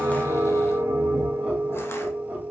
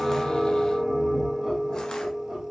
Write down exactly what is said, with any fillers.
(no speech)